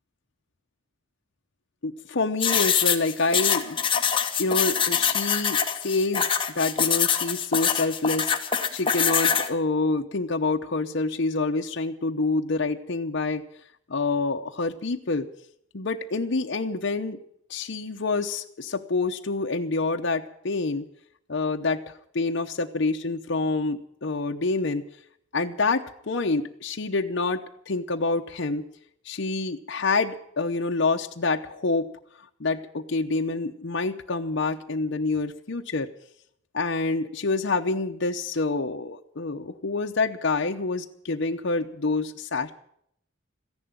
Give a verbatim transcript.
For me as well, like I, you know, she says that, you know, she's so selfless. She cannot uh, think about herself. She's always trying to do the right thing by uh, her people. But in the end, when she was supposed to endure that pain, uh, that pain of separation from uh, Damon, at that point, she did not think about him. She had, uh, you know, lost that hope that, okay, Damon might come back in the near future. And she was having this, uh, uh, who was that guy who was giving her those sachets